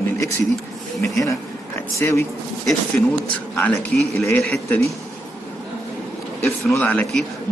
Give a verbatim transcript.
ان الاكس دي من هنا هتساوي اف نود على كي اللي هي الحته دي، اف نود على كي